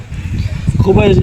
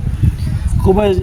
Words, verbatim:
ખૂબ જ